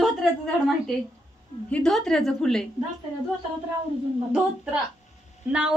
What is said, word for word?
धोत्र्याचं झाड माहितीये, हे धोत्र्याचं फुल आहे. धोत्रा धोत्रा नाव